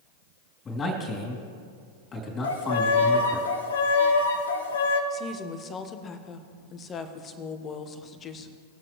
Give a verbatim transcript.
When night came, I could not find it in my carpet. Season with salt and pepper and serve with small boiled sausages.